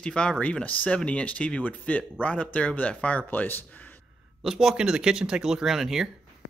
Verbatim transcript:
sixty-five or even a seventy inch T V would fit right up there over that fireplace. Let's walk into the kitchen, take a look around in here.